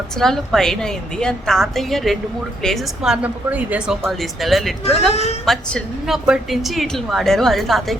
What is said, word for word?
సంవత్సరాలు పైన అయింది. అండ్ తాతయ్య రెండు మూడు ప్లేసెస్కి మారినప్పుడు కూడా ఇదే సోఫాలు తీసుకెళ్ళారు. లిటరల్గా మా చిన్నప్పటి నుంచి వీటిని వాడారు. అదే తాతయ్య